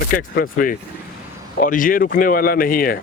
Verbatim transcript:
Expressway और ये रुकने वाला नहीं है।